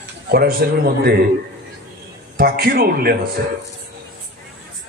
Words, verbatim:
কোরআন শরীফের মধ্যে পাখিরও উল্লেখ আছে।